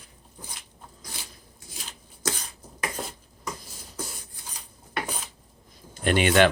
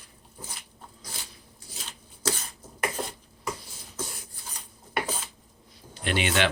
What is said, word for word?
Any of that